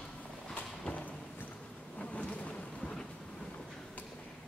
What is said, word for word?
(no speech)